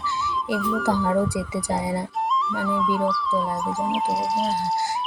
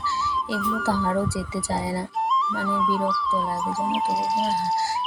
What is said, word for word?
এগুলো তো আরও যেতে চায় না, মানে বিরক্ত লাগে, জানো তো।